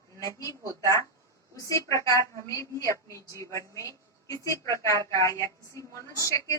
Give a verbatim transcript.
नहीं होता, उसी प्रकार हमें भी अपने जीवन में किसी प्रकार का या किसी मनुष्य के